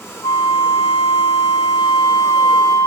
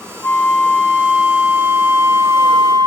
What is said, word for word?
(no speech)